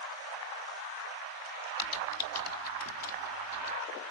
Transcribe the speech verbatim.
(no speech)